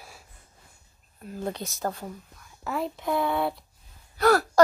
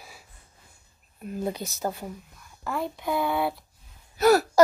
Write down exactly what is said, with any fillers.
I'm looking stuff on my iPad.